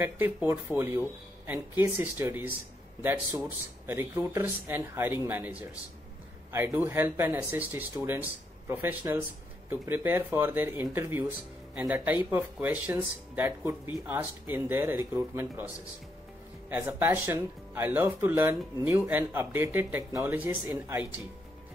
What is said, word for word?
effective portfolio and case studies that suits recruiters and hiring managers. I do help and assist students, professionals to prepare for their interviews and the type of questions that could be asked in their recruitment process. As a passion, I love to learn new and updated technologies in I T.